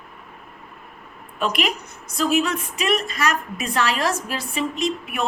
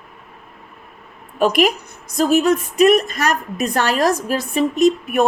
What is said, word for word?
Okay, so we will still have desires. We're simply pure